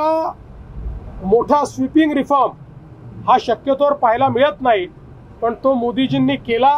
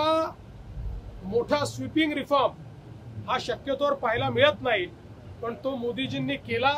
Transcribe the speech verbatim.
मोठा sweeping reform हा शक्यतोवर पाहायला मिळत नाही, पण तो मोदीजींनी केला